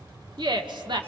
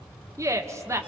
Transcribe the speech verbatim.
Yes, that.